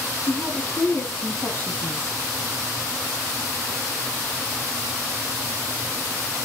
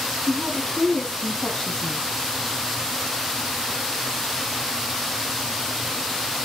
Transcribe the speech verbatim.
You have a curious conception.